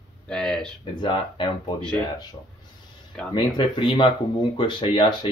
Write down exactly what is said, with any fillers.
Eh, già è un po' diverso. Sì. Mentre prima comunque sei A sei